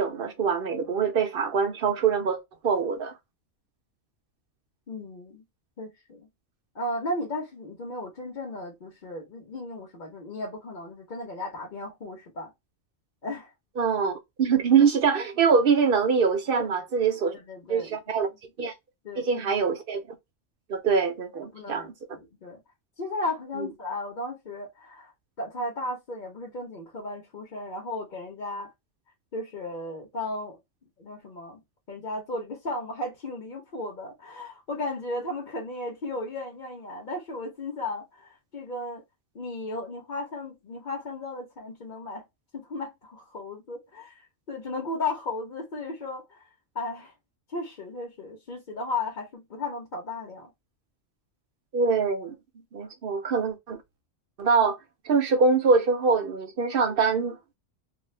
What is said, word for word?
整的，是完美的，不会被法官挑出任何错误的。嗯，确实。呃，那你但是你就没有真正的就是应用是吧？就是你也不可能就是真的给人家打辩护是吧？嗯，肯定是这样，因为我毕竟能力有限嘛，自己所学的知识还有经验，毕竟还有限的。对对对，是这样子的。对，其实现在回想起来，我当时才大四，也不是正经科班出身，然后给人家就是当叫什么，给人家做这个项目还挺离谱的。我感觉他们肯定也挺有怨怨言，但是我心想，这个你你花香你花香蕉的钱只能买只能买到猴子，对，只能雇到猴子，所以说，哎，确实确实实习的话还是不太能挑大梁。对，没错，可能等到正式工作之后，你身上担